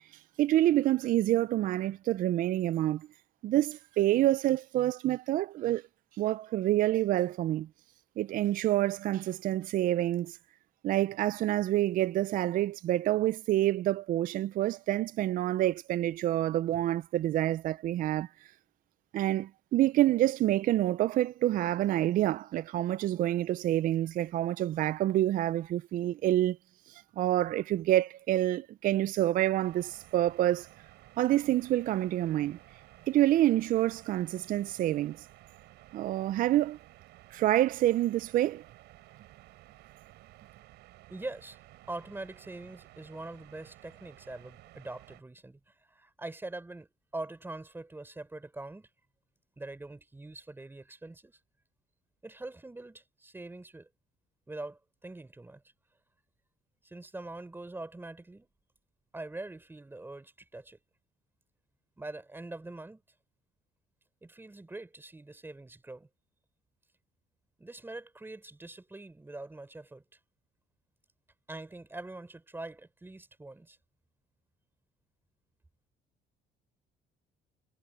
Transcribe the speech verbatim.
It really becomes easier to manage the remaining amount. This pay yourself first method will work really well for me. It ensures consistent savings. Like as soon as we get the salary, it's better we save the portion first, then spend on the expenditure, the wants, the desires that we have. And we can just make a note of it to have an idea like how much is going into savings, like how much of backup do you have if you feel ill, or if you get ill, can you survive on this purpose. All these things will come into your mind. It really ensures consistent savings. Uh, have you tried saving this way? Yes, automatic savings is one of the best techniques I've ad- adopted recently. I set up an auto transfer to a separate account that I don't use for daily expenses. It helps me build savings with, without thinking too much. Since the amount goes automatically, I rarely feel the urge to touch it. By the end of the month, it feels great to see the savings grow. This method creates discipline without much effort, and I think everyone should try it at least once.